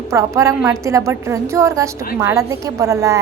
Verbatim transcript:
Proper ಆಗಿ ಮಾಡ್ತಿಲ್ಲ. But Ranju ಅವ್ರಿಗೆ ಅಷ್ಟು ಮಾಡೋದಕ್ಕೆ ಬರಲ್ಲ.